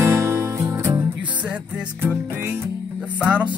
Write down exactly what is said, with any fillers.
You said this could be the final